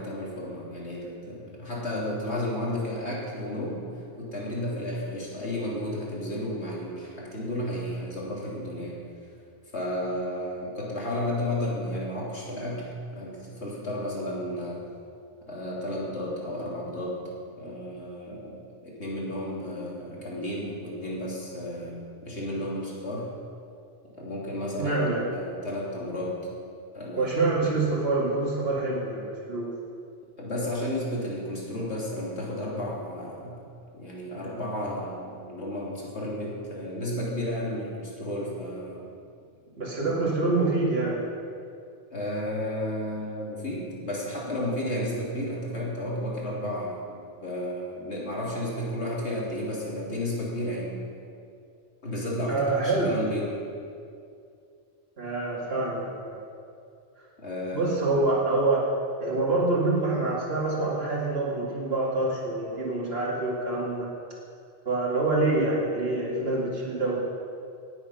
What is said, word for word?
تعمل فورمة يعني ت- حتى لو تلاحظ المعادلة فيها أكل ونوم والتمرين ده في الآخر قشطة، أي مجهود هتبذله مع الحاجتين دول هي- هيظبط لك الدنيا يعني. فكنت بحاول على قد ما أقدر يعني ما أعكش في الأكل. في الفطار مثلا آه، تلات بيضات أو أربع بيضات، آه، اتنين منهم آه، كاملين واتنين بس آه، بشيل منهم الصفار. ممكن مثلا اشمعنى يعني؟ آه، تلات تمرات. آه، واشمعنى بشيل الصفار؟ المفروض الصفار حلو يعني ما تشيلوش. بس عشان نسبة الكوليسترول، بس لما تاخد أربع يعني أربعة اللي هم من صفار البيض آه، نسبة كبيرة يعني من الكوليسترول. ف بس ده كوليسترول مفيد يعني. آه مفيد، بس حتى لو مفيد هي نسبة كبيرة. أنت فاهم، أنت واكل واكل أربعة ب... معرفش نسبة كل واحد فيها قد إيه، بس قد إيه نسبة كبيرة يعني، بالذات لو آه هتتعشى حلو. كمان بيض. آه فاهمك. آه بص هو هو هو برضه البيض بح- مع أصل انا بسمع طول حياتي ان هو بروتين بقى طرش ومفيد ومش عارف ايه والكلام ده. فاللي هو ليه يعني ليه في ناس بتشيل ده